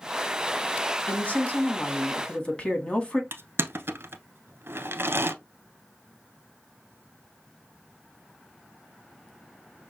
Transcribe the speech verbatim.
And the same time, it could have appeared no free.